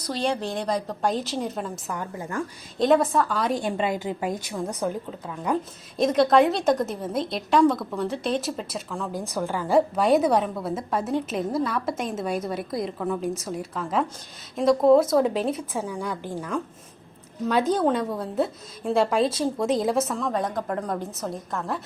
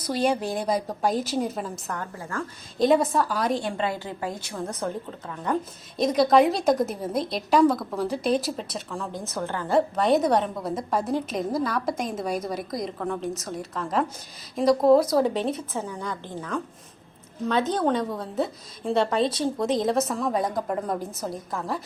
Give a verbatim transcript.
சுய வேலைவாய்ப்பு பயிற்சி நிறுவனம் சார்பில் தான் இலவச ஆரி எம்ப்ராய்டரி பயிற்சி வந்து சொல்லி கொடுக்குறாங்க. இதுக்கு கல்வி தகுதி வந்து எட்டாம் வகுப்பு வந்து தேர்ச்சி பெற்றிருக்கணும் அப்படின்னு சொல்கிறாங்க. வயது வரம்பு வந்து பதினெட்டுலேருந்து நாற்பத்தைந்து வயது வரைக்கும் இருக்கணும் அப்படின்னு சொல்லியிருக்காங்க. இந்த கோர்ஸோட பெனிஃபிட்ஸ் என்னென்ன அப்படின்னா, மதிய உணவு வந்து இந்த பயிற்சியின் போது இலவசமாக வழங்கப்படும் அப்படின்னு சொல்லியிருக்காங்க.